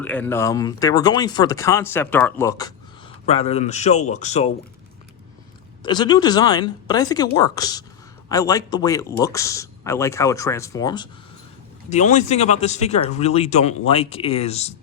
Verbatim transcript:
and um, they were going for the concept art look rather than the show look. So it's a new design, but I think it works. I like the way it looks. I like how it transforms. The only thing about this figure I really don't like is